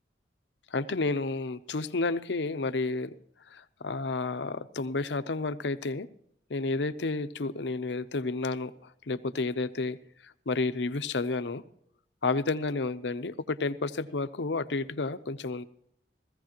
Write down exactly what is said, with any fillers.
అంటే నేను చూసిన దానికి మరి ఆహ్, తొంభై శాతం వరకైతే నేనేదైతే చు నేను ఏదైతే విన్నానో, లేపోతే ఏదైతే మరి రివ్యూస్ చదివానో, ఆ విధంగానే ఉందండి. ఒక పది శాతం వరకు అటు ఇటుగా కొంచెం ఉంది.